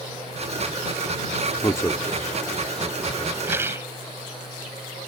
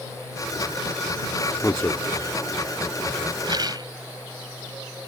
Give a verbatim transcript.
Und so.